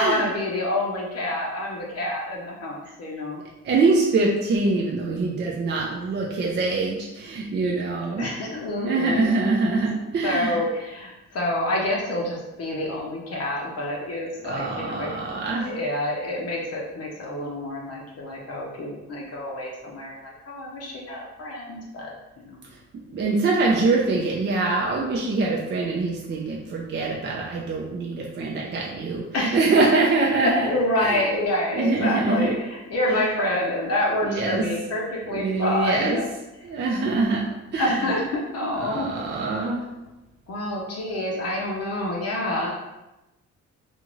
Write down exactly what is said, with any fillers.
want to be the only cat. I'm the cat in the house, you know. And he's fifteen, even though he does not look his age, you know. so, so I guess he'll just be the only cat, but it's like, uh, you know, it, yeah, it makes it makes it a little more like you're like, oh, if you like go away somewhere, you're like, oh, I wish you had a friend, but you know. And sometimes you're thinking, yeah, I wish he had a friend, and he's thinking, forget about it. I don't need a friend. I got you. Right, yeah, exactly. You're my friend, and that works yes. for me perfectly fine. Yes. oh. Uh, well, geez, I don't know. Yeah.